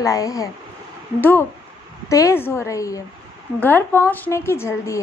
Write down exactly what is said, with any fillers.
लाए हैं। धूप तेज हो रही है, घर पहुंचने की जल्दी है।